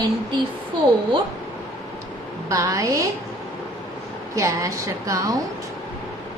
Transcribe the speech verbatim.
twenty-four by cash account